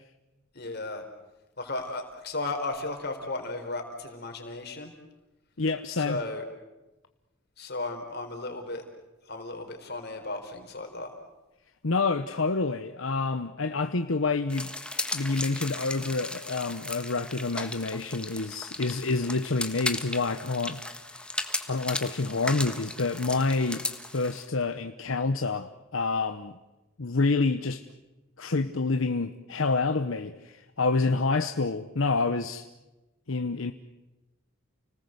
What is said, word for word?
Yeah. Like I, because I, I, I feel like I have quite an overactive imagination. Yep, same. So, so I'm I'm a little bit I'm a little bit funny about things like that. No, totally. Um, and I think the way you when you mentioned over um, overactive imagination is is is literally me. Which is why I can't. I don't like watching horror movies. But my first uh, encounter um, really just creeped the living hell out of me. I was in high school. No, I was in in